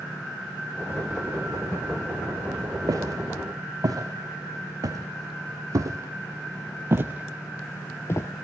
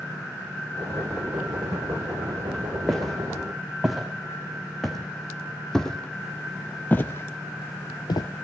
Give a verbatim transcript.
(no speech)